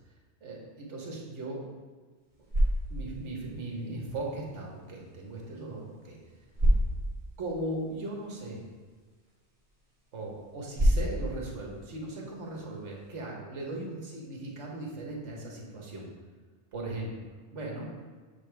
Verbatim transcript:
Eh, entonces yo, mi, mi, mi enfoque está, ok, tengo este dolor, ok. Como yo no sé, o, o si sé, lo resuelvo. Si no sé cómo resolver, ¿qué hago? Le doy un significado diferente a esa situación. Por ejemplo, bueno,